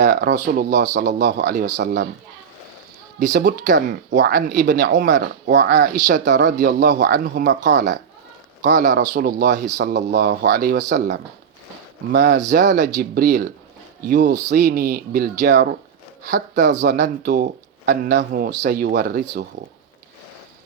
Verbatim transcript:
Rasulullah sallallahu alaihi wasallam. Disebutkan wa an Ibnu Umar wa Aisyah radhiyallahu anhuma qala qala Rasulullah sallallahu alaihi wasallam ma zala Jibril yusini bil jar hatta zanantu annahu sayuwarrisuhu.